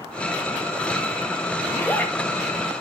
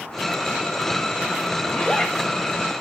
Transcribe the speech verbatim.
(no speech)